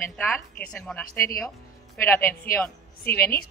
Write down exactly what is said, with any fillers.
mental, que es el monasterio, pero atención, si venís